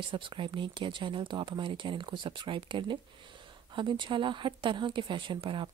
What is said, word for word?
Subscribe नहीं किया channel तो आप हमारे चैनल को सब्सक्राइब कर लें। हम इंशाल्लाह हर तरह के फ़ैशन पर आप